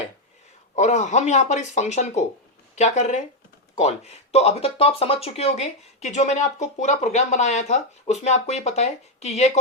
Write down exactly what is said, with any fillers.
है और हम यहां पर इस फंक्शन को क्या कर रहे हैं, कॉल। तो अभी तक तो आप समझ चुके होंगे कि जो मैंने आपको पूरा प्रोग्राम बनाया था उसमें आपको ये पता है कि ये